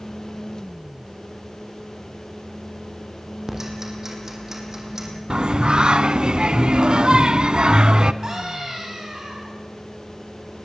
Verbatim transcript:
(no speech)